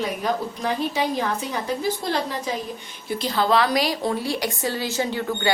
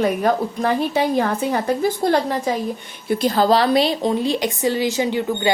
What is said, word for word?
लगेगा उतना ही टाइम यहाँ से यहाँ तक भी उसको लगना चाहिए, क्योंकि हवा में ओनली एक्सेलरेशन ड्यू टू